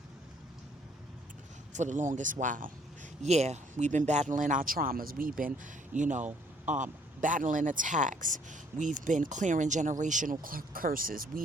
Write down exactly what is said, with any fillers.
for the longest while. Yeah, we've been battling our traumas. We've been, you know, um, battling attacks. We've been clearing generational curses. We